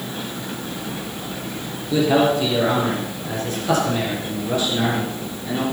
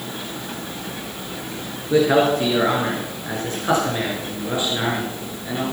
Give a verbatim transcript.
Good health to your honor, as is customary in the Russian army, and